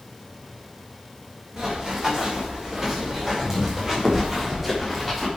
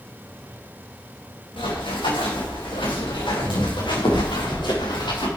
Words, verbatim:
(no speech)